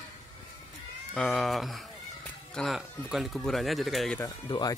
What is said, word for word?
uh, karena bukan di kuburannya, jadi kayak kita doa